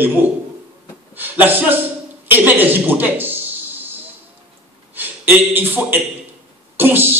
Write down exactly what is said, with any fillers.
des mots. La science émet des hypothèses. Et il faut être conscient